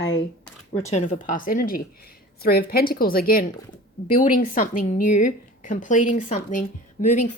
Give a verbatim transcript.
a return of a past energy. Three of Pentacles, again, building something new, completing something, moving